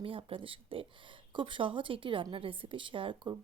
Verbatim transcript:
আমি আপনাদের সাথে খুব সহজ একটি রান্নার রেসিপি শেয়ার করব।